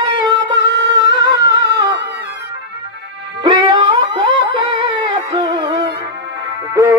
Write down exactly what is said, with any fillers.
(no speech)